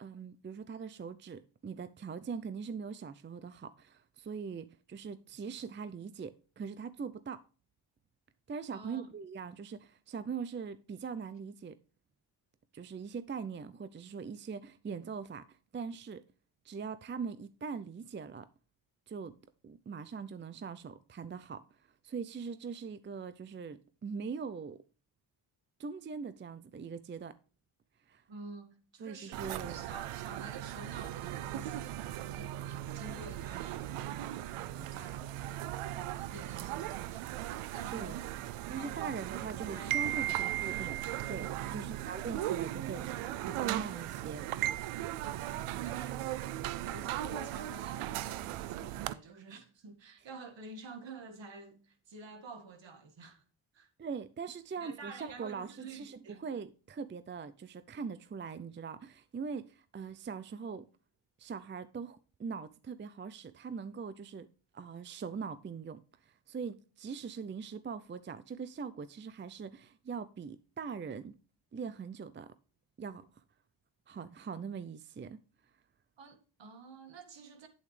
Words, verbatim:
嗯，比如说他的手指，你的条件肯定是没有小时候的好，所以就是即使他理解，可是他做不到。但是小朋友不哦，一样，就是小朋友是比较难理解，就是一些概念或者是说一些演奏法，但是只要他们一旦理解了，就马上就能上手，弹得好。所以其实这是一个就是没有中间的这样子的一个阶段。嗯，就所以就是小是小小孩的手脑可能不是很经过一个家长的引导这样子。对，但是大人的话就相对平复一点，对，就是他练起来就会比较慢一些。我以前可能就是要临上课了才急来抱佛脚一下，对，但是这样子的感觉大人应效果，老该会自师其实不律一点。会特别的，就是看得出来，你知道，因为呃小时候小孩儿都脑子特别好使，他能够就是呃手脑并用，所以即使是临时抱佛脚，这个效果其实还是要比大人练很久的要好好那么一些。哦哦，那其实，在